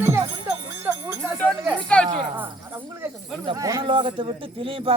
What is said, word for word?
உங்களுக்கே இந்த பொனலோகத்தை விட்டு திலீபா